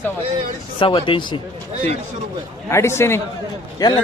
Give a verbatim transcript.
सव्वा तीनशे ठीक अडीचशे नाही याला